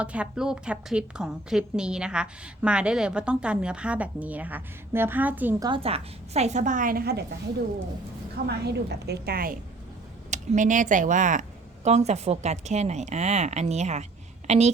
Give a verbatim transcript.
แคปรูปแคปคลิปของคลิปนี้นะคะมาได้เลยว่าต้องการเนื้อผ้าแบบนี้นะคะเนื้อผ้าจริงก็จะใส่สบายนะคะเดี๋ยวจะให้ดูเข้ามาให้ดูแบบใกล้ๆไม่แน่ใจว่ากล้องจะโฟกัสแค่ไหนอ่าอันนี้ค่ะอันนี้